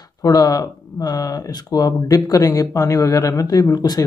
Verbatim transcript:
थोड़ा इसको आप डिप करेंगे पानी वगैरह में तो ये बिल्कुल सही